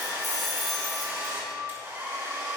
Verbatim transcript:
(no speech)